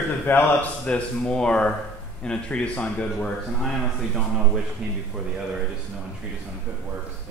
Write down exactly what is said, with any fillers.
develops this more in a treatise on good works, and I honestly don't know which came before the other. I just know in treatise on good works